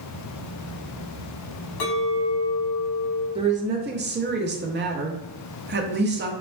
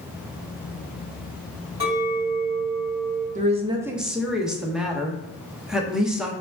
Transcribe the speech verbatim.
There is nothing serious the matter, at least on